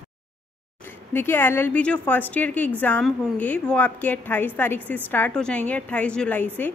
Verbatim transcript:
देखिए एलएलबी जो first year के एग्ज़ाम होंगे वो आपके अट्ठाईस तारीख से स्टार्ट हो जाएंगे, अट्ठाईस जुलाई से।